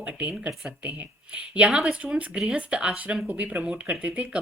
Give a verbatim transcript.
Attain कर सकते हैं। यहाँ पर स्टूडेंट्स गृहस्थ आश्रम को भी प्रमोट करते थे।